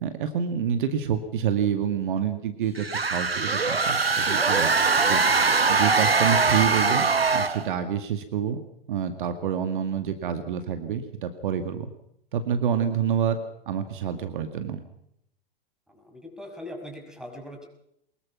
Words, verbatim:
হ্যাঁ, এখন নিজেকে শক্তিশালী এবং মনের দিক দিয়ে যে একটা সাহসিকতা থাকা, এটা আসলে যে, যে কাজটা আমি শুরু করব, আ সেটা আগে শেষ করব। আ তারপরে অন্যান্য যে কাজগুলা থাকবে, সেটা পরে করব। তো আপনাকে অনেক ধন্যবাদ আমাকে সাহায্য করার জন্য। না, না, আমি কিন্তু খালি আপনাকে একটু সাহায্য করার চে